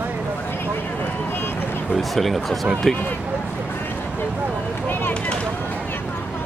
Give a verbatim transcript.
Poi essere in attrazione tecnica.